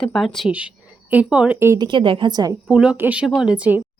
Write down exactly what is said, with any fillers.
পারছিস? এরপর এইদিকে দেখা যায় পুলক এসে বলে যে